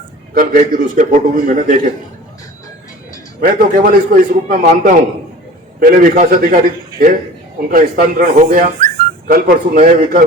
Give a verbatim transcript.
कल गई थी, उसके फोटो भी मैंने देखे। मैं तो केवल इसको इस रूप में मानता हूँ, पहले विकास अधिकारी थे, उनका स्थानांतरण हो गया, कल परसों नए विकास